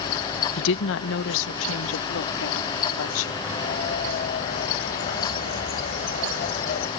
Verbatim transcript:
He did not notice her change of look, but she